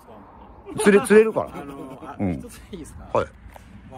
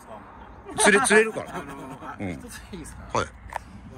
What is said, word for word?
釣れ釣れるから。あの、あ、一ついいですか。はい。